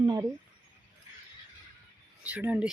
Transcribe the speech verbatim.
ఉన్నారు చూడండి.